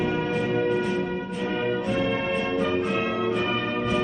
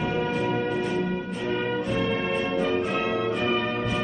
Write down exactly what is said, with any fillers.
(no speech)